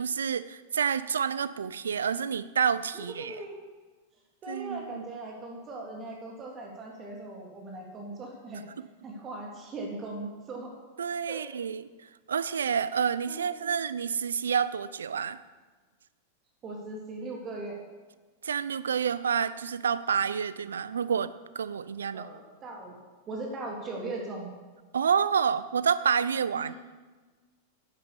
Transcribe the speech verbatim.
不是在赚那个补贴，而是你倒贴耶。对呀，感觉来工作，人家来工作是来赚钱的时候，我我们来工作来来花钱工作。对，而且呃，你现在是你实习要多久啊？我实习六个月，这样六个月的话，就是到八月，对吗？如果跟我一样的话，呃，到我是到九月中。哦，我到八月完。